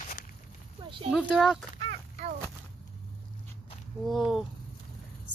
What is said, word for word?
Move the rock. Whoa.